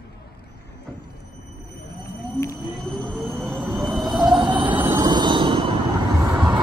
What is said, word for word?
(no speech)